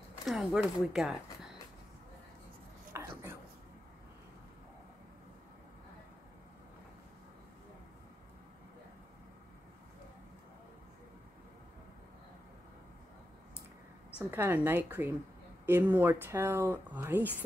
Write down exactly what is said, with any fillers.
Oh, what have we got? I don't know. Some kind of night cream. Immortelle Rice.